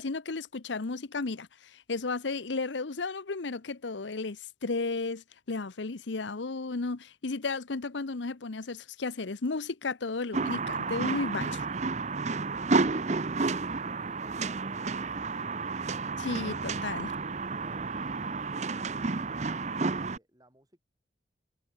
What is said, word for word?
sino que el escuchar música, mira, eso hace y le reduce a uno primero que todo el estrés, le da felicidad a uno. Y si te das cuenta, cuando uno se pone a hacer sus quehaceres, música, todo lo lubricante uno y vaya. Sí, total.